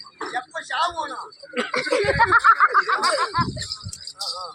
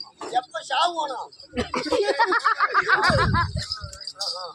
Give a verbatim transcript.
எப்ப சாவு வேணும்